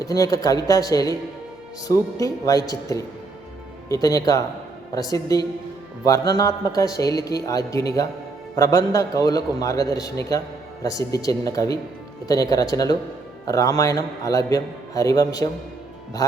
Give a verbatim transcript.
ఇతని యొక్క కవితా శైలి సూక్తి వైచిత్రి. ఇతని యొక్క ప్రసిద్ధి వర్ణనాత్మక శైలికి ఆద్యునిగా, ప్రబంధ కవులకు మార్గదర్శినిగా ప్రసిద్ధి చెందిన కవి. ఇతని యొక్క రచనలు రామాయణం, అలభ్యం, హరివంశం,